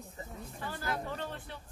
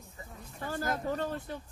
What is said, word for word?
하나 돌아오시오.